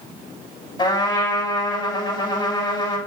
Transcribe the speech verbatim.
(no speech)